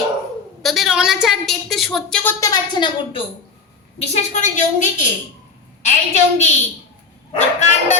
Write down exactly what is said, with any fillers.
তোদের অনাচার দেখতে সহ্য করতে পারছে না গুড্ডু, বিশেষ করে জঙ্গিকে। এই জঙ্গি, তোর কানটা